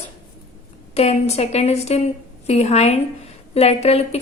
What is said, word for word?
Then second is in behind lateral pitch